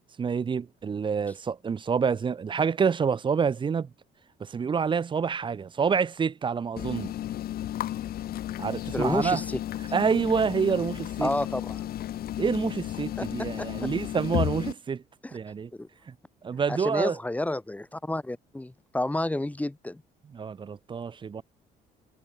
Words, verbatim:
اسمها ايه دي الص- صوابع زينب، حاجه كده شبه صوابع زينب، بس بيقولوا عليها صوابع حاجه، صوابع الست على ما اظن. عارف تسمع رموش عنها؟ الست. ايوه هي رموش الست. اه طبعا. ايه رموش الست دي يعني؟ ليه سموها رموش الست يعني؟ عشان هي بدوقها. صغيرة، ده طعمها جميل، طعمها جميل جدا. اه جربتهاش يبقى.